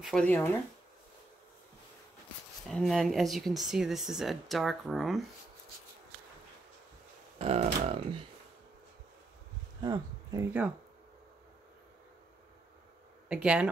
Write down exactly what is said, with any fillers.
for the owner. And then, as you can see, this is a dark room. Um, oh, there you go. Again,